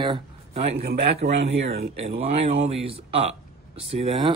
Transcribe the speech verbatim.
there. Now I can come back around here and, and line all these up. See that?